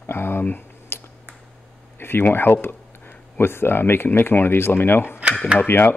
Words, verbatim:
Um, if you want help with uh, making making one of these, let me know. I can help you out.